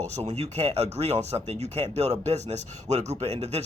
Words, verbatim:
So when you can't agree on something, you can't build a business with a group of individuals.